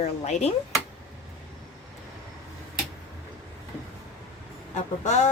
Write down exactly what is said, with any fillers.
lighting. Up above.